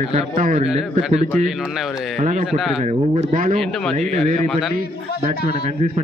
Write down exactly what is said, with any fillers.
கரெக்டா ஒரு லென்த் பிடிச்சி அழகா போட்டுருக்காரு. ஒவ்வொரு பாலும் லைனை வேரி பண்ணி பேட்ஸ்மேனை கன்ஃபியூஸ்